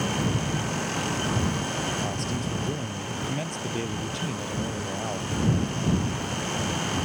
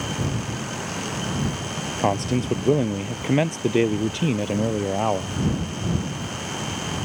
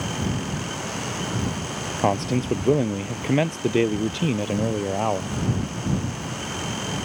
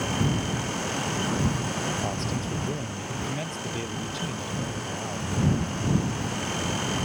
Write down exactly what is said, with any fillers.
Constance would willingly have commenced the daily routine at an earlier hour.